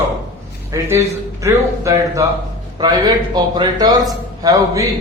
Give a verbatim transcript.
It is true that the private operators have been